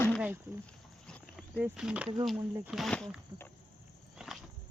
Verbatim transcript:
सांगायचं. ड्रेस नंतर गहू म्हणलं की असं असतं.